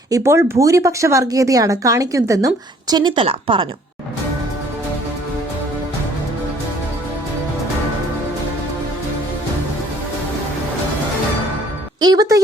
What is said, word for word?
ഇപ്പോൾ ഭൂരിപക്ഷ വർഗീയതയാണ് കാണിക്കുന്നതെന്നും ചെന്നിത്തല പറഞ്ഞു. ഇരുപത്തി